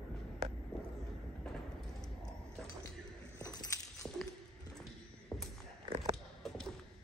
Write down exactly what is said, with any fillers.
(no speech)